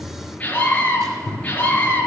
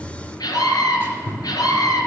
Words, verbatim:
(no speech)